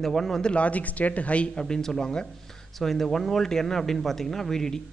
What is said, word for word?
இந்த ஒன் வந்து logic state high அப்படின்னு சொல்லுவாங்க. ஸோ இந்த ஒன் வோல்ட் என்ன அப்படின்னு பார்த்தீங்கன்னா விடிடி.